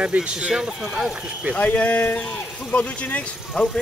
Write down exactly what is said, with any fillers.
Heb ik ze zelf nog uitgespit. Hey, uh, voetbal doet je niks? Hoop ik.